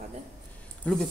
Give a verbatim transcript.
Lubię